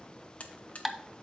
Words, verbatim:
(no speech)